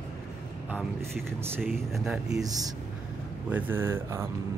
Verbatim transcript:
um, if you can see, and that is where the um,